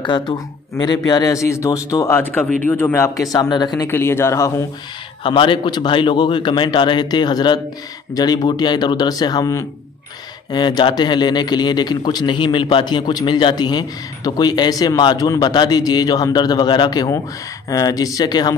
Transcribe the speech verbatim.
तो मेरे प्यारे अजीज़ दोस्तों, आज का वीडियो जो मैं आपके सामने रखने के लिए जा रहा हूं, हमारे कुछ भाई लोगों के कमेंट आ रहे थे, हज़रत जड़ी बूटियां इधर उधर से हम जाते हैं लेने के लिए, लेकिन कुछ नहीं मिल पाती हैं, कुछ मिल जाती हैं। तो कोई ऐसे माजून बता दीजिए जो हमदर्द वगैरह के हों, जिससे कि हम